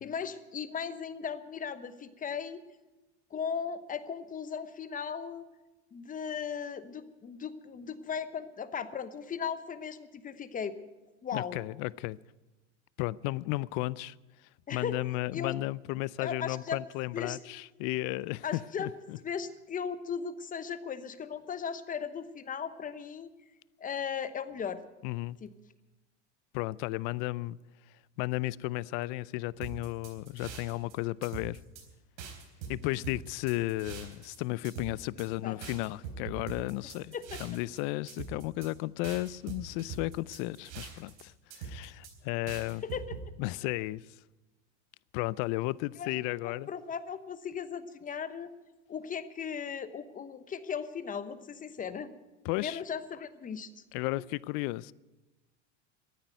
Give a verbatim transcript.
E mais, e mais ainda admirada fiquei com a conclusão final de, do, do, do que vai acontecer. Opá, pronto, o final foi mesmo tipo, eu fiquei, uau. Ok, ok. Pronto, não, não me contes. Manda-me manda por mensagem o nome quando te lembrares. E, uh... Acho que já percebeste que eu, tudo o que seja coisas que eu não esteja à espera do final, para mim, uh, é o melhor. Uhum. Tipo. Pronto, olha, manda-me manda-me isso por mensagem, assim já tenho, já tenho alguma coisa para ver. E depois digo-te se, se também fui apanhado de surpresa no final, que agora, não sei, já me disseste que alguma coisa acontece, não sei se vai acontecer, mas pronto. Uh, mas é isso. Pronto, olha, vou ter de sair agora. É provável que consigas adivinhar o que é que, o, o que é que é o final, vou-te ser sincera. Pois, mesmo já sabendo isto. Agora fiquei curioso.